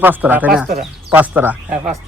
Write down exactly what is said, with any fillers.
পাঁচতরা তাই না? পাঁচতরা। পাঁচতরা। হ্যাঁ পাঁচতরা।